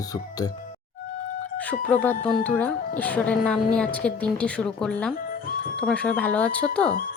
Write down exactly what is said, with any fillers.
সুক্তে। সুপ্রভাত বন্ধুরা, ঈশ্বরের নাম নিয়ে আজকের দিনটি শুরু করলাম। তোমরা সবাই ভালো আছো তো?